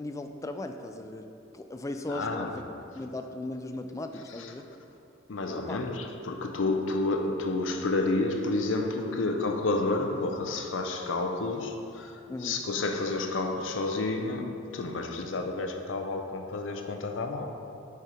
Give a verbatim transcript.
nível de trabalho, estás a ver? Veio só ajudar, aumentar pelo menos os matemáticos, estás a ver? Mais ou menos, porque tu, tu, tu esperarias, por exemplo, que a calculadora, porra, se faz cálculos, uhum. se consegue fazer os cálculos sozinho, tu não vais precisar do gajo que está lá para fazer as contas à mão.